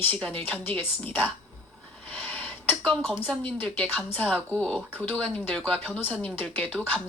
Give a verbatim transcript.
이 시간을 견디겠습니다. 특검 검사님들께 감사하고 교도관님들과 변호사님들께도 감사합니다.